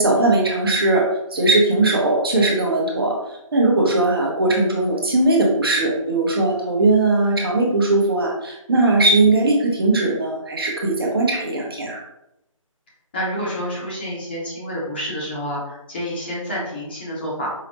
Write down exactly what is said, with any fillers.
小范围尝试，随时停手，确实更稳妥。那如果说哈、过程中有轻微的不适，比如说头晕啊、肠胃不舒服啊，那是应该立刻停止呢，还是可以再观察一两天啊？那如果说出现一些轻微的不适的时候啊，建议先暂停新的做法，